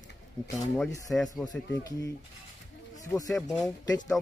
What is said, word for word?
Então no alicerce você tem que, se você é bom, tente dar o